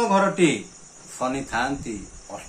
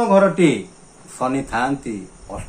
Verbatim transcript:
घरटी शनि थांती